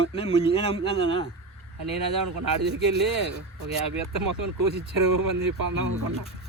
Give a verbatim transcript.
నేను అదే అనుకున్నా ఆడి దగ్గరికి వెళ్ళి ఒక యాభై ఎత్త మొత్తం కోసి ఇచ్చారు మంది పందాం అనుకున్నా.